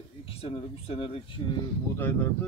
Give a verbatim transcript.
iki senelik, üç senelik buğdaylarda